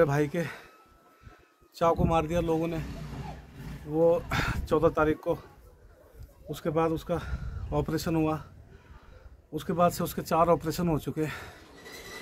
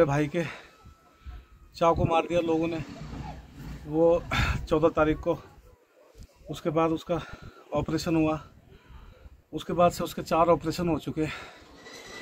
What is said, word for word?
भाई के चाकू मार दिया लोगों ने, वो चौदह तारीख को। उसके बाद उसका ऑपरेशन हुआ, उसके बाद से उसके चार ऑपरेशन हो चुके।